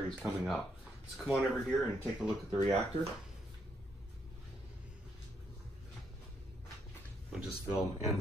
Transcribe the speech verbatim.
is coming up. Let's come on over here and take a look at the reactor. We'll just film in